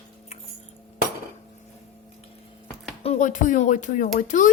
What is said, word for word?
On retouille, on retouille, on retouille.